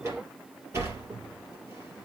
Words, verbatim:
(no speech)